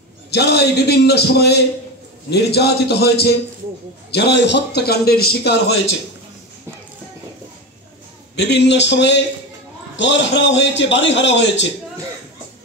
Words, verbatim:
যারাই বিভিন্ন সময়ে নির্যাতিত হয়েছে, যারাই হত্যাকাণ্ডের শিকার হয়েছে, বিভিন্ন সময়ে ঘর হারা হয়েছে, বাড়ি হারা হয়েছে,